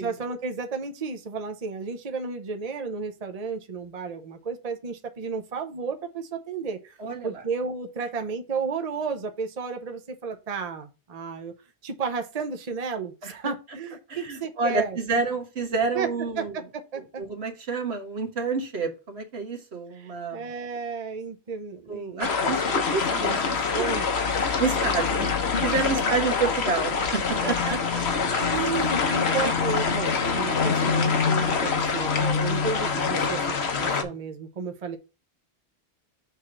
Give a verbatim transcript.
Nós falamos que é exatamente isso, falando assim, a gente chega no Rio de Janeiro, num restaurante, num bar, alguma coisa, parece que a gente está pedindo um favor para a pessoa atender, Olha porque lá. o tratamento é horroroso, a pessoa olha para você e fala, tá, ah, eu... tipo arrastando o chinelo, sabe? O que, que você Olha, quer? fizeram, fizeram um, um, como é que chama? Um internship, como é que é isso? Uma... É, inter... Um, um estágio, fizeram um estágio em Portugal. Mesmo, como eu falei